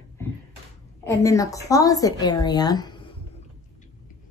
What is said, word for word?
And then the closet area,